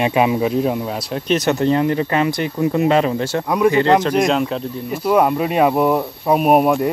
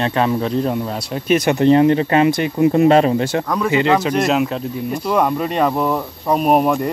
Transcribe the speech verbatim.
यहाँ काम गरिरहनु भएको छ के छ त यहाँनिर काम चाहिँ कुन कुन बार हुँदैछ फेरि एकचोटि जानकारी दिनु यस्तो हाम्रो नि अब समूहमा